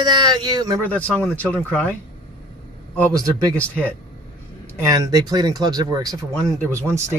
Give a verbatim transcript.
Without you. Remember that song When the Children Cry? Oh, it was their biggest hit. And they played in clubs everywhere except for one. There was one state.